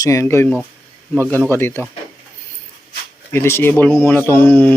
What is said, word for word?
Ngayon gawin mo, mag ano ka dito, i-disable mo muna tong